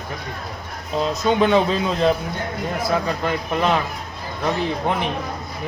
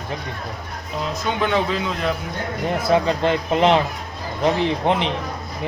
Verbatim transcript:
જગદીશભાઈ. શું બનાવ બન્યો છે આપણે? સાગરભાઈ પલાણ, રવિ ભોની